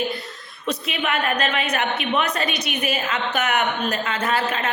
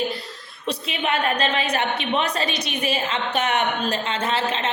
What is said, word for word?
उसके बाद अदरवाइज़ आपकी बहुत सारी चीज़ें, आपका आधार कार्ड